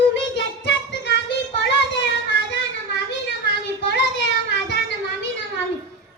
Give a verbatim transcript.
तुम्ही ज्याच्याच गावी पळो देव माझा न मावी न मावी पळो देव माझा न मावी न मावी